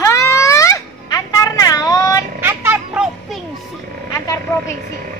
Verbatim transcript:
Hah? Antar naon? Antar provinsi. Antar provinsi.